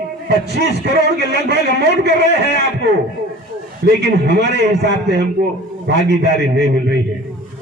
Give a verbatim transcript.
पच्चीस करोड़ के लगभग अमाउंट कर रहे हैं आपको, लेकिन हमारे हिसाब से हमको भागीदारी नहीं मिल रही है।